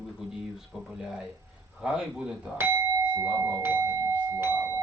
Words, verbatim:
Водіїв спопиляє. Хай буде так. Слава огню, слава.